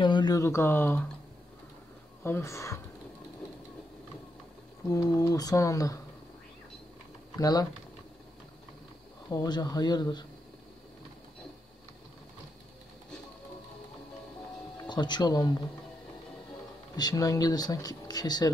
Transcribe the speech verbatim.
Ölüyorduk ha. Abi Uuu son anda. Ne lan? Hoca hayırdır? Kaçıyor lan bu. Peşimden gelirsen keserim.